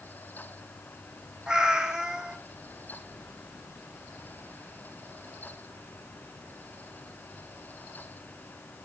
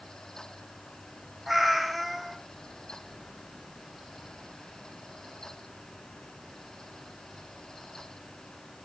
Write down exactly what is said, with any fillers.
(no speech)